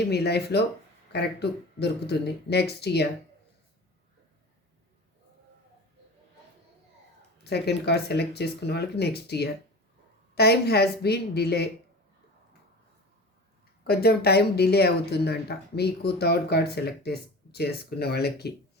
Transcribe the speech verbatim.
మీ లైఫ్లో కరెక్ట్ దొరుకుతుంది next year. Second card select చేసుకున్న వాళ్ళకి next year. Time has been delay, కొంచెం టైం డిలే అవుతుందంట మీకు థర్డ్ కార్డ్ సెలెక్ట్ చేసుకునే వాళ్ళకి.